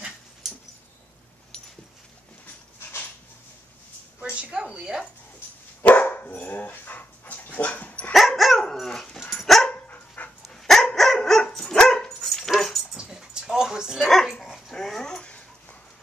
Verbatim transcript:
Where'd she go, Leah? Oh, it's slippery.